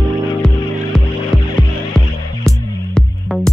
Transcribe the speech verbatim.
(no speech)